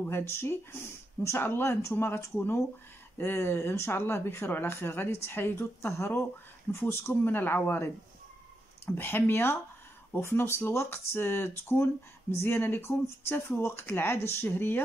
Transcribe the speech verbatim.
بهذا الشيء ان شاء الله نتوما غتكونوا آه ان شاء الله بخير وعلى خير. غادي تحيدوا تطهروا نفوسكم من العوارض بحميه، وفي نفس الوقت آه تكون مزيانه لكم حتى في الوقت العاده الشهريه